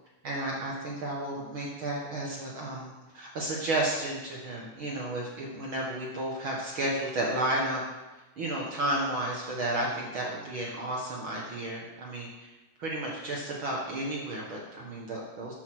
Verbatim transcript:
And I I think I will make that as a, um, a suggestion to him, you know, if if whenever we both have schedules that line up, you know, time-wise for that, I think that would be an awesome idea. I mean, pretty much just about anywhere, but I mean, tho those